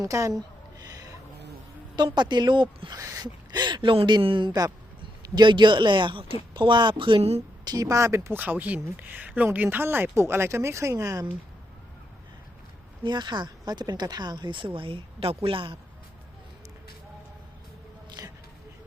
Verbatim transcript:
กันต้องปฏิรูปลงดินแบบเยอะๆเลยอะเพราะว่าพื้นที่บ้านเป็นภูเขาหินลงดินเท่าไหร่ปลูกอะไรก็ไม่เคยงามเนี่ยค่ะก็จะเป็นกระถางสวยๆดอกกุหลาบ